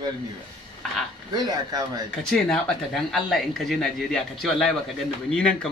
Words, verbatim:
Dole a kama ka ce na bata dan Allah in ka je Najeriya ka ce wallahi baka ganni ba ni nan